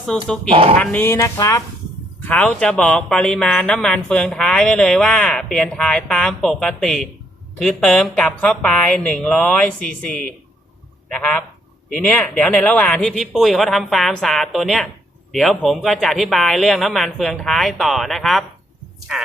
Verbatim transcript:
ซูซูกิคันนี้นะครับเขาจะบอกปริมาณน้ำมันเฟืองท้ายไว้เลยว่าเปลี่ยนถ่ายตามปกติคือเติมกลับเข้าไปหนึ่งร้อยซีซีนะครับทีเนี้ยเดี๋ยวในระหว่างที่พี่ปุ้ยเขาทำฟาร์มสะอาดตัวเนี้ยเดี๋ยวผมก็จะอธิบายเรื่องน้ำมันเฟืองท้ายต่อนะครับ